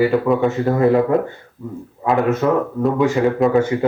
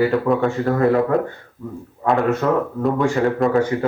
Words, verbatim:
এটা প্রকাশিত হলো আপনার আঠারোশো নব্বই সালে প্রকাশিত